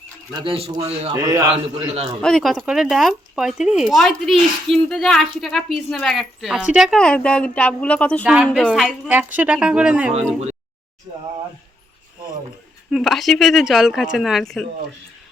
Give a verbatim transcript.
কত করে ডাব? পঁয়ত্রিশ পঁয়ত্রিশ কিনতে যা আশি টাকা পিস নেবে এক একটা। আশি টাকা? ডাবগুলো কত সুন্দর, একশো টাকা করে নেবে। বাসি পেতে জল খাচ্ছে না আর খেলে।